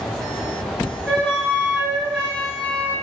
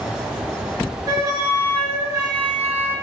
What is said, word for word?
(no speech)